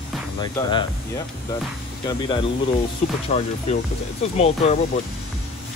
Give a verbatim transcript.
I like that. that. Yeah, that's it's gonna be that little supercharger feel because it's a small turbo, but